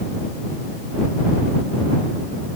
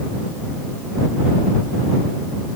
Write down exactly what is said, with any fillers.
(no speech)